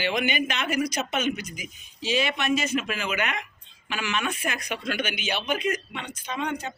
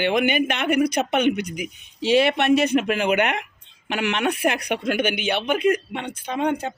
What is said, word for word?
నేను నాకెందుకు చెప్పాలనిపించింది, ఏ పని చేసినప్పుడైనా కూడా మన మనస్సాక్షి ఒకటి ఉంటుందండి. ఎవరికి మనం సమాధానం చెప్ప